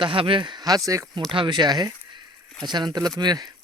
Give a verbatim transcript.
तर हा म्हणजे हाच एक मोठा विषय आहे. त्याच्यानंतरला तुम्ही